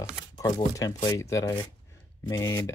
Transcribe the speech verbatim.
cardboard template that I made